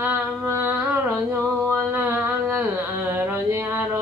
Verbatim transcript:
Amaranya wala